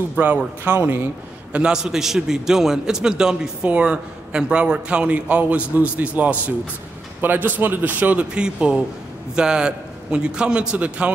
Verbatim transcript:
Broward County, and that's what they should be doing. It's been done before, and Broward County always lose these lawsuits. But I just wanted to show the people that when you come into the county,